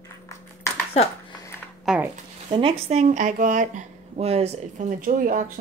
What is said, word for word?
So, all right. The next thing I got was from the jewelry auction.